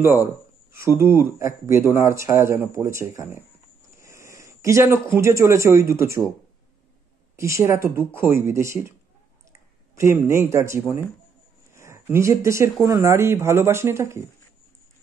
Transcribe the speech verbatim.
সুন্দর সুদূর এক বেদনার ছায়া যেন পড়েছে এখানে। কি যেন খুঁজে চলেছে ওই দুটো চোখ। কিসের এত দুঃখ ওই বিদেশির? প্রেম নেই তার জীবনে? নিজের দেশের কোনো নারী ভালোবাসেনি তাকে?